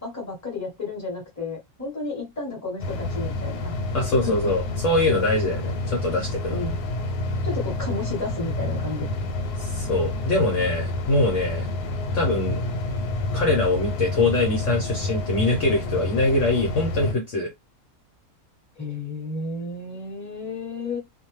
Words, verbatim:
赤ばっかりやってるんじゃなくて、本当に行ったんだこの人たちみたいな。あ、そうそうそう、そういうの大事だよね。ちょっと出してくる、うん、ちょっとこう醸し出すみたいな感じ。そうでもね、もうね、多分彼らを見て東大理産出身って見抜ける人はいないぐらい本当に普通。へえ。